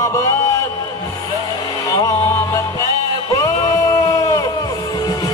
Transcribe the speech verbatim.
Abad